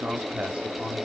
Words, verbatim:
Don't pass it on.